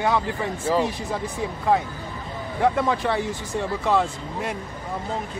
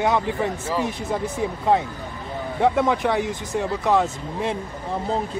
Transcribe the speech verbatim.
We have different species of the same kind. That them I try to use to say because men and monkey